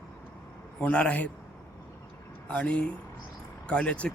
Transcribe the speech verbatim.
होणार आहेत आणि काल याचे